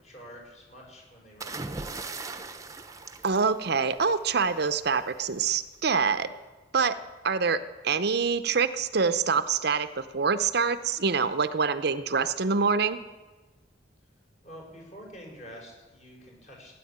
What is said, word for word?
charge as much when they were... Okay, I'll try those fabrics instead. But are there any tricks to stop static before it starts? You know, like when I'm getting dressed in the morning?